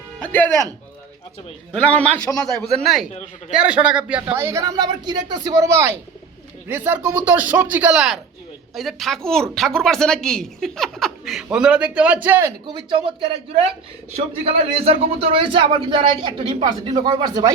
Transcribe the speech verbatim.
দিয়ে দেন। আচ্ছা ভাই, তাহলে আমার মান সম্মান যায়, বুঝেন নাই? তেরোশো টাকা পেয়ারটা ভাই। এখানে আমরা আবার কি দেখতেছি বড় ভাই? রেসার কবুতর সবজি কালার। এই যে ঠাকুর ঠাকুর পারছে নাকি বন্ধুরা দেখতে পাচ্ছেন? খুবই চমৎকার এক জোড়া সবজি কালার রেসার কবুতর রয়েছে। আবার কিন্তু আর একটা ডিম পারছে। ডিমটা কবে পারছে ভাই?